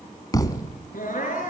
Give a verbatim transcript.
(no speech)